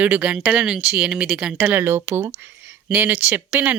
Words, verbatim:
ఏడు గంటల నుంచి ఎనిమిది గంటల లోపు నేను చెప్పిన